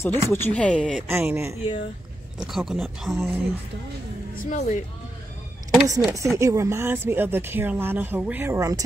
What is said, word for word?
So this is what you had, ain't it? Yeah. The coconut palm. Smell it. Oh, it smells. See, it reminds me of the Carolina Herrera. I'm